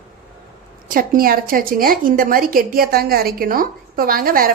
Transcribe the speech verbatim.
சட்னி அரைச்சாச்சுங்க. இந்த மாதிரி கெட்டியாக தாங்க அரைக்கணும். இப்போ வாங்க வேற